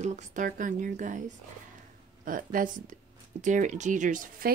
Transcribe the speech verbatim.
It looks dark on your guys. But that's Derek Jeter's face.